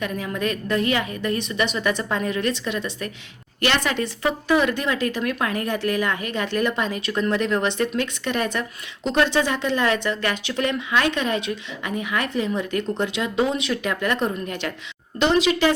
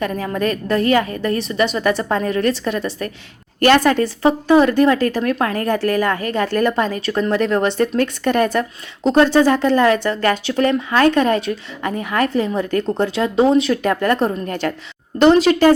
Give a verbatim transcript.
कारण यामध्ये दही आहे, दहीसुद्धा स्वतःचं पाणी रिलीज करत असते. यासाठीच फक्त अर्धी वाटी इथं मी पाणी घातलेलं आहे. घातलेलं पाणी चिकनमध्ये व्यवस्थित मिक्स करायचं. कुकरचं झाकण लावायचं, गॅसची फ्लेम हाय करायची आणि हाय फ्लेमवरती कुकरच्या दोन शिट्ट्या आपल्याला करून घ्यायच्यात. दोन शिट्ट्या